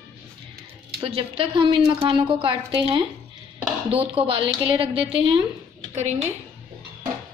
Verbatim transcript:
तो जब तक हम इन मखानों को काटते हैं दूध को उबालने के लिए रख देते हैं हम करेंगे।